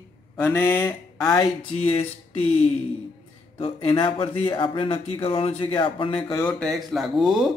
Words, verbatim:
અને આઈજીએસટી। તો એના પરથી આપણે નક્કી કરવાનું છે કે આપણને કયો ટેક્સ લાગુ